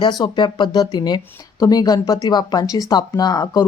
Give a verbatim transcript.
साध्या सोप्या पद्धतीने तुम्ही गणपती बाप्पांची स्थापना करू